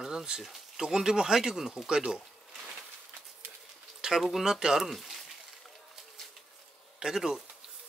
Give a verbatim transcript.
あれなんですよ。どこにでも生えてくるの、北海道。大木になってあるの。だけど